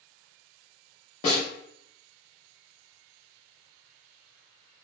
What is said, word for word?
(no speech)